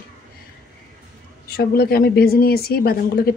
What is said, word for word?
সবগুলোকে আমি ভেজে নিয়েছি, বাদামগুলোকে